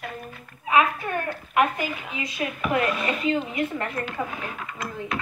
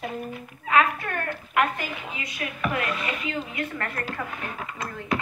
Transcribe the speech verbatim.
And after, I think you should put, if you use a measuring cup, it really